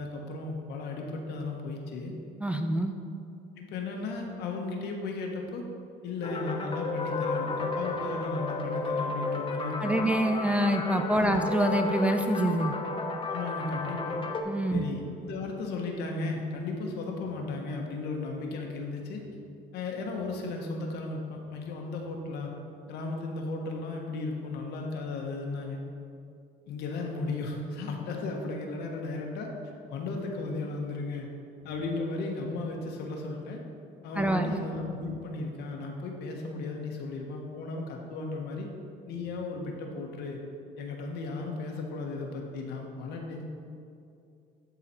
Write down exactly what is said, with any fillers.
அதுக்கப்புறம் பல அடிபட்டு அதெல்லாம் போயிடுச்சு. ஆஹா. இப்ப என்னன்னா, அவங்ககிட்டயே போய் கேட்டப்போ, "இல்ல நான் நல்லா பண்ணி தரேன். உங்க அப்பாவுக்காக நான் நல்லா பண்ணி தரேன்." அப்படின்ற மாரி அடடே! அ இப்ப அப்பாவோட ஆசீர்வாதம் எப்படி வேலை செஞ்சது? ஆமாங்க, கண்டிப்பா. ம். சரி, இந்த வார்த்த சொல்லிட்டாங்க. கண்டிப்பா சொதப்ப மாட்டாங்க அப்படின்ற ஒரு நம்பிக்கை எனக்கு இருந்துச்சு. அ ஏன்னா ஒரு சில சொந்தக்காரங்க இருப்பாங்க, "ஐயோ! அந்த ஹோட்டலா? கிராமத்துல இந்த ஹோட்டல்லாம் எப்படி இருக்கும்? நல்லா இருக்காது." அது இதுன்னாங்க. "இங்க தான் முடியும். சாப்பிட்டா சாப்பிடுங்க. இல்லன்னா டைரக்ட்டா மண்டபத்துக்கு மதியானம் வந்துருங்க." அப்படின்ற மாரி எங்க அம்மா வச்சு சொல்ல சொல்ட்டேன். அவன் வந்துட்டு பரவால்ல. இதெல்லாம் முடிவு பண்ணியிருக்கான். நான் போய் பேச முடியாதுன்னு நீ சொல்லிருமா. போனவன் கத்துவான்ற மாரி, நீயா ஒரு பிட்ட போட்டுரு. என்கிட்ட வந்து யாரும் பேசக்கூடாது இத பத்தி. நான் மன டென்